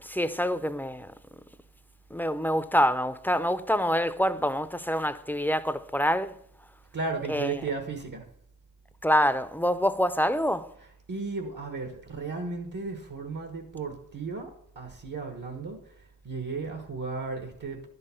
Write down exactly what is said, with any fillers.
sí, es algo que me, me, me gustaba, me gusta, me gusta mover el cuerpo, me gusta hacer una actividad corporal. Claro, que eh, actividad física. Claro, ¿vos, vos jugás a algo? Y, a ver, realmente de forma deportiva, así hablando, llegué a jugar este